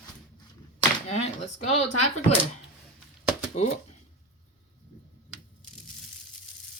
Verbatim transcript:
All right, let's go. Time for glitter. Ooh.